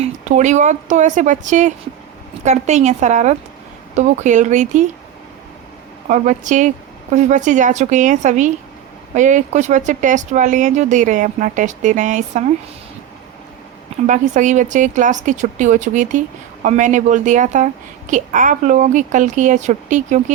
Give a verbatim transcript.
थोड़ी बहुत तो ऐसे बच्चे करते ही हैं शरारत, तो वो खेल रही थी। और बच्चे कुछ बच्चे जा चुके हैं सभी, और ये कुछ बच्चे टेस्ट वाले हैं जो दे रहे हैं, अपना टेस्ट दे रहे हैं इस समय। बाकी सभी बच्चे क्लास की छुट्टी हो चुकी थी और मैंने बोल दिया था कि आप लोगों की कल की है छुट्टी, क्योंकि